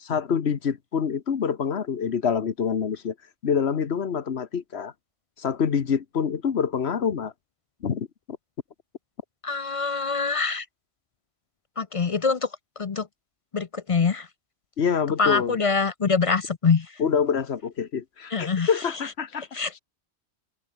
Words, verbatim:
satu digit pun itu berpengaruh eh, di dalam hitungan manusia. Di dalam hitungan matematika, satu digit pun itu berpengaruh, Mbak. Uh, Oke, okay. Itu untuk untuk berikutnya ya. Iya, betul. Kepala aku udah udah berasap nih. Udah berasap, oke. Okay.